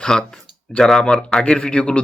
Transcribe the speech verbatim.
অর্থাৎ যারা আমার আগের ভিডিওগুলো